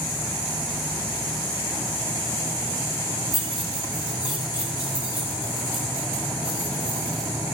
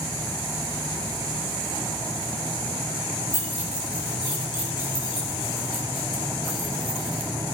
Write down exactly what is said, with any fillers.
(no speech)